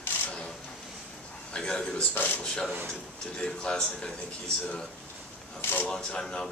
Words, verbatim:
Uh, I got to give a special shout out to, to Dave Klasnick. I think he's, uh, for a long time now,